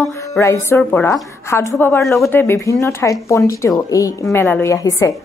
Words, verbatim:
ৰাজ্যৰ পৰা সাধু বাবাৰ লগতে বিভিন্ন ঠাইত পণ্ডিতেও এই মেলালৈ আহিছে।